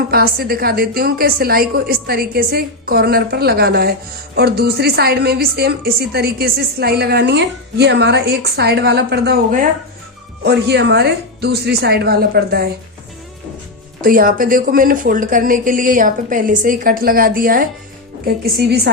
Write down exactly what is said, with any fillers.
पास से दिखा देती हूँ कि सिलाई को इस तरीके से कॉर्नर पर लगाना है और दूसरी साइड में भी सेम इसी तरीके से सिलाई लगानी है। ये हमारा एक साइड वाला पर्दा हो गया और ये हमारे दूसरी साइड वाला पर्दा है। तो यहाँ पे देखो मैंने फोल्ड करने के लिए यहाँ पे पहले से ही कट लगा दिया है कि किसी भी